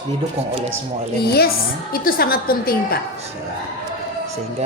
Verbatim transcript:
didukung oleh semua elemen. Yes, itu sangat penting Pak. Sehingga